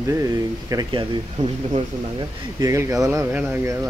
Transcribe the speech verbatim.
வந்து கிடைக்காது அப்படின்ற மாதிரி சொன்னாங்க. எங்களுக்கு அதெல்லாம் வேணாங்க.